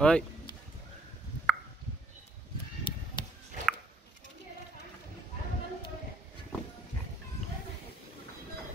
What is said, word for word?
はい。